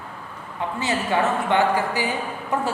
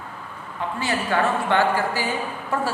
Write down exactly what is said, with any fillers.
अपने अधिकारों की बात करते हैं पर